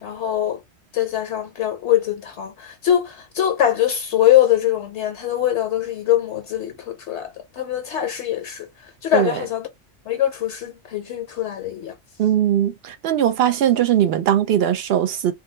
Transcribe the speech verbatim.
然后再加上标味增汤，就就感觉所有的这种店，它的味道都是一个模子里刻出来的，他们的菜式也是，就感觉很对。像同一个厨师培训出来的一样。嗯，那你有发现就是你们当地的寿司